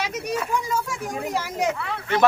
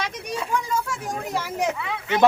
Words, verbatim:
कोण लोक एवढी आणले